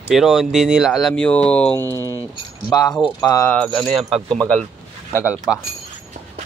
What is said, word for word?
Pero hindi nila alam yung baho pag ano yan, pag tumagal tagal pa.